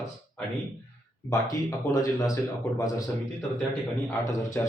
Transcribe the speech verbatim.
आणि बाकी अकोला जिल्हा असेल अकोट बाजार समिती तर त्या ठिकाणी आठ हजार चारशे